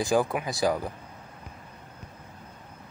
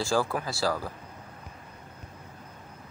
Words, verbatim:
حسابكم حسابه.